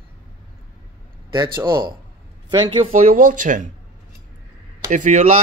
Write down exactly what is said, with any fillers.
That's all. Thank you for your watching. If you like